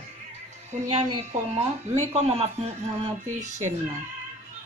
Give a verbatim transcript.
Kounya mais comment mais comment m'a monter chaîne là.